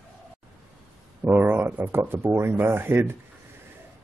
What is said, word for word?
All right, I've got the boring bar head